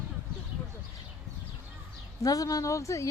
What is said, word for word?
Ne zaman oldu?